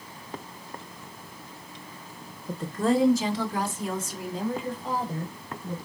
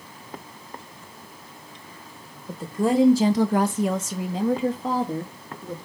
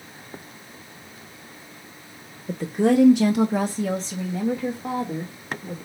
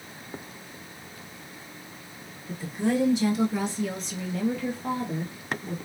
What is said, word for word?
But the good and gentle Graciosa remembered her father with